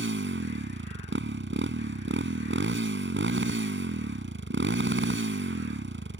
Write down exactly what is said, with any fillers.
(no speech)